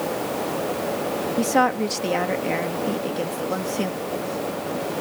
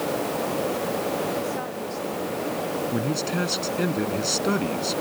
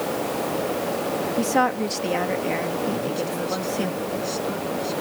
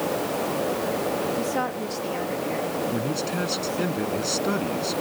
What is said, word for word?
We saw it reach the outer air. When his tasks ended, his studies